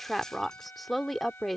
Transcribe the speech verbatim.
trap rocks slowly upraise